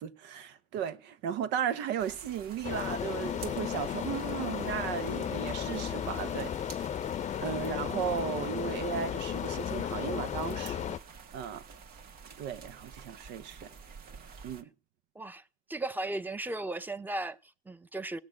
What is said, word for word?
对，然后当然是很有吸引力啦，就就会想说，嗯，那也试试吧，对，嗯，然后因为 A I 是一个新兴行业嘛，当时，嗯，对，然后就想试一试，嗯，哇，这个行业已经是我现在，嗯，就是